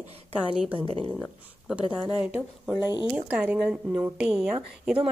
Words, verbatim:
കാലീബംഗനിൽ നിന്നും. അപ്പോൾ പ്രധാനമായിട്ടും ഉള്ള ഈ കാര്യങ്ങൾ നോട്ട് ചെയ്യുക. ഇതും